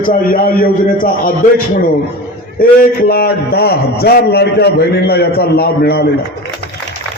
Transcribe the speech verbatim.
या योजनेचा अध्यक्ष म्हणून एक लाख दहा हजार लाडक्या बहिणींना याचा लाभ मिळालेला।